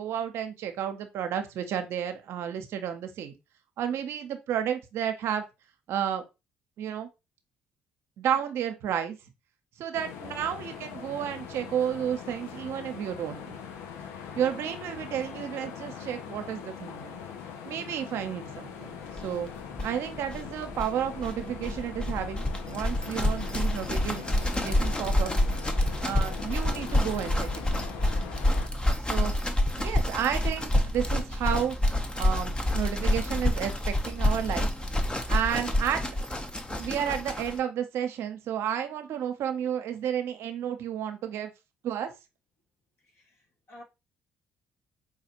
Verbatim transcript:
go out and check out the products which are there uh, listed on the sale, or maybe the products that have uh, you know down their price, so that now you can go and check all those things even if you don't need. Your brain will be telling you, let's just check what is the thing. Maybe if I need something. So I think that is the power of notification it is having. Once you know these notifications pop up, uh, you need to go and check it. So yes, I think this is how um, notification is affecting our life. And at we are at the end of the session, so I want to know from you: is there any end note you want to give to us?